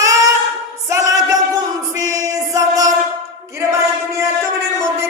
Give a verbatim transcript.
সালাকাকুম ফি সাকার। কিরে ভাই দুনিয়ার জমিনের মধ্যে